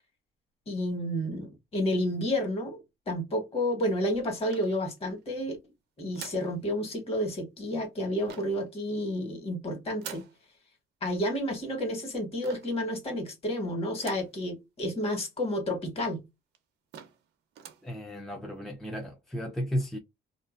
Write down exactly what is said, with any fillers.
Y mm, en el invierno tampoco, bueno, el año pasado llovió bastante y se rompió un ciclo de sequía que había ocurrido aquí importante. Allá me imagino que en ese sentido el clima no es tan extremo, ¿no? O sea, que es más como tropical. Eh, no, pero mi- mira, fíjate que sí.